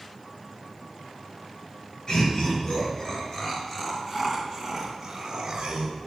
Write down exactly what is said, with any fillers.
(no speech)